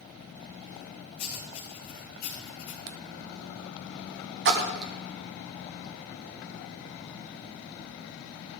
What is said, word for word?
(no speech)